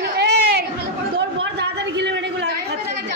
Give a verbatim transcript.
তোর বর তাড়াতাড়ি গিলে মেরে গুলো আগে খাচ্ছে।